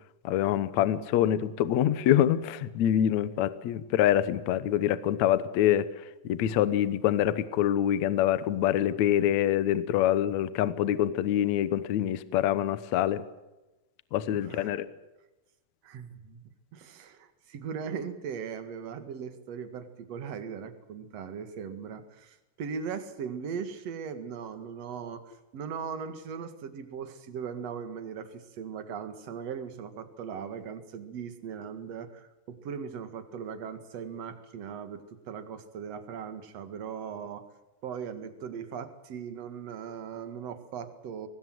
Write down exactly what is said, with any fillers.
Aveva un panzone tutto gonfio di vino infatti, però era simpatico, ti raccontava tutti gli episodi di quando era piccolo lui, che andava a rubare le pere dentro al, al campo dei contadini e i contadini gli sparavano a sale, cose del genere. Sicuramente aveva delle storie particolari da raccontare, sembra. Per il resto invece no, non ho, non ho, non ci sono stati posti dove andavo in maniera fissa in vacanza. Magari mi sono fatto la vacanza a Disneyland, oppure mi sono fatto la vacanza in macchina per tutta la costa della Francia, però poi al netto dei fatti non, eh, non ho fatto